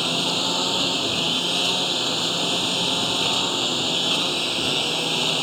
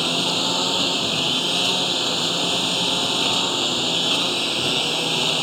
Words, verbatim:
(no speech)